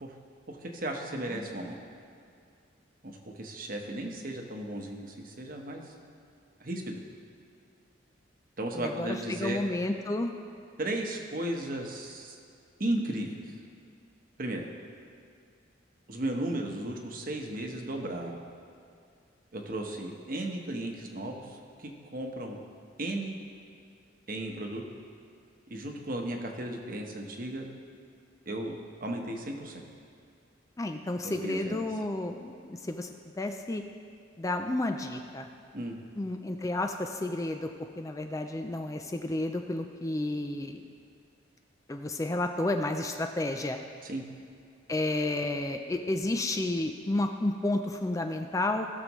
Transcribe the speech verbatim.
Por, por que, que você acha que você merece um aumento? Vamos supor que esse chefe nem seja tão bonzinho assim, seja mais ríspido. Então você e vai poder dizer um momento... três coisas incríveis. Primeiro, os meus números nos últimos seis meses dobraram. Eu trouxe N clientes novos que compram N em produto e junto com a minha carteira de clientes antiga, eu aumentei cem por cento. Ah, então o segredo, se você pudesse dar uma dica, hum. um, entre aspas, segredo, porque na verdade não é segredo pelo que você relatou, é mais estratégia. Sim. É, existe uma, um ponto fundamental